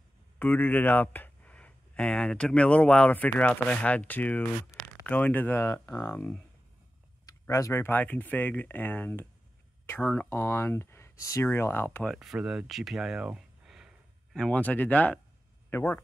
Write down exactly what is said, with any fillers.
booted it up, and it took me a little while to figure out that I had to go into the um, Raspberry Pi config and turn on serial output for the G P I O. And once I did that, it worked.